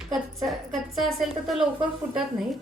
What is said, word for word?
कच्चा कच्चा असेल तर तो लवकर फुटत नाही.